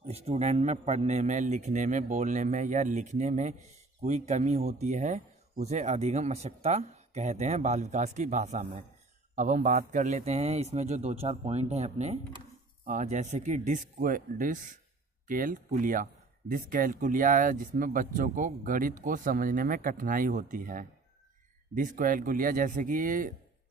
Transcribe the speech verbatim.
Student में पढ़ने में, लिखने में, बोलने में या लिखने में कोई कमी होती है उसे अधिगम आवश्यकता कहते हैं बाल विकास की भाषा में। अब हम बात कर लेते हैं इसमें जो दो चार पॉइंट हैं अपने, जैसे कि डिस्क डिस्कैलकुलिया डिस्कैलकुलिया है जिसमें बच्चों को गणित को समझने में कठिनाई होती है। डिस्कैलकुलिया जैसे कि